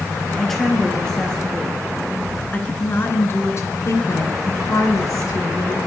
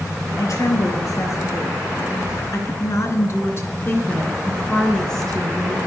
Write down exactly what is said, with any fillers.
I trembled excessively. I could not endure to think of, far less to await